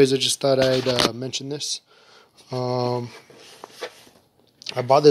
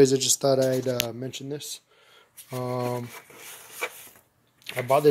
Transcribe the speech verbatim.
I just thought I'd uh, mention this. Um, I bought this